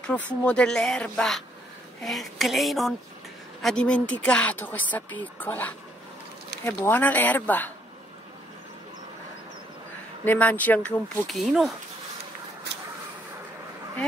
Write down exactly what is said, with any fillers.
Profumo dell'erba eh, che lei non ha dimenticato, questa piccola. È buona l'erba. Ne mangi anche un pochino?